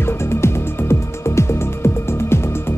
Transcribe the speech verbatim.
(no speech)